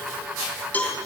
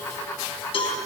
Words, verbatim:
(no speech)